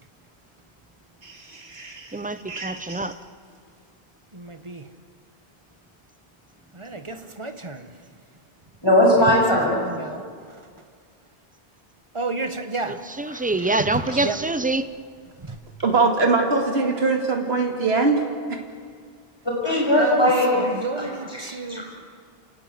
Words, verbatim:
You might be catching up. You might be. Alright, I guess it's my turn. No, it's my turn. No. Oh, your turn, yeah. It's Susie, yeah, don't forget yep. Susie. Well, am I supposed to take a turn at some point at the end? The big way.